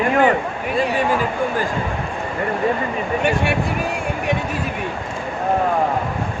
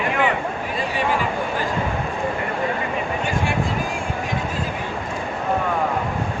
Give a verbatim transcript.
ষাট GB MB দুই GB